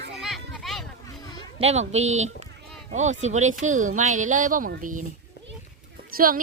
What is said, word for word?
ได้หมักบีโอ้สิบ่ได้ซื้อไม่ได้เลยบ่หมักบีนี่ช่วงนี้